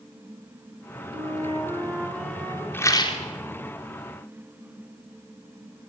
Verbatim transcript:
(no speech)